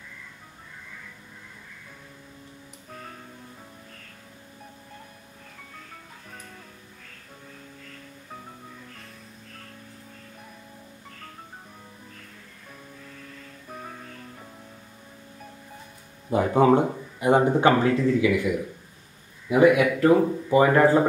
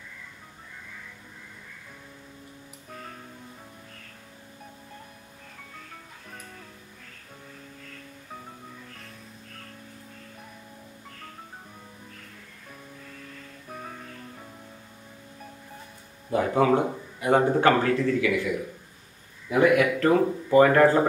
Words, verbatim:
ഇപ്പോൾ നമ്മൾ ഏതാണ്ട് ഇത് കംപ്ലീറ്റ് ചെയ്തിരിക്കുകയാണ് ഫെയർ. ഞങ്ങൾ ഏറ്റവും പോയിൻ്റ് ആയിട്ടുള്ള